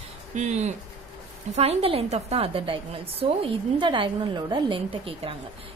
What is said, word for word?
find the length of the other diagonal. So இந்த diagonal ஓட length கேக்குறாங்க.